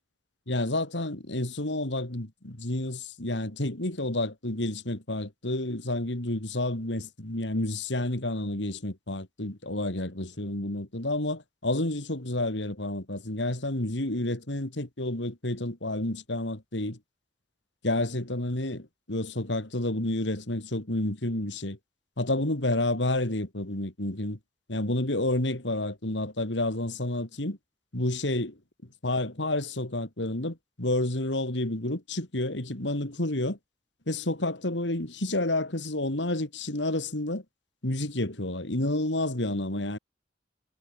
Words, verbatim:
Yani zaten enstrüman odaklı cins, yani teknik odaklı gelişmek farklı. Sanki duygusal bir meslek, yani müzisyenlik anlamda gelişmek farklı olarak yaklaşıyorum bu noktada, ama az önce çok güzel bir yere parmak bastın. Gerçekten müziği üretmenin tek yolu böyle kayıt alıp albüm çıkarmak değil. Gerçekten hani böyle sokakta da bunu üretmek çok mümkün bir şey. Hatta bunu beraber de yapabilmek mümkün. Yani buna bir örnek var aklımda. Hatta birazdan sana atayım. Bu şey, Pa- Paris sokaklarında Birds in Row diye bir grup çıkıyor. Ekipmanını kuruyor. Ve sokakta böyle hiç alakasız onlarca kişinin arasında müzik yapıyorlar. İnanılmaz bir an ama yani.